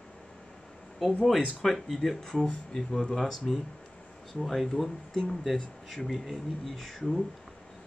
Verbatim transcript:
overall it's quite idiot proof if you were to ask me, so I don't think there should be any issue.